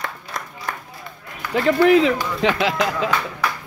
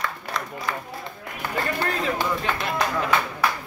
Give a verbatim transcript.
Take a breather.